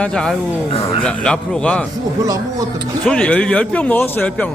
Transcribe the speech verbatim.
하자. 아유 라, 라프로가 그거 별로 안 먹었던데. 소주 열 병 먹었어. 열 병.